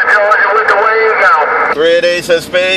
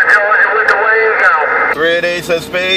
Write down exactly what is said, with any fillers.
Georgia with the wave now. three eighty says speed.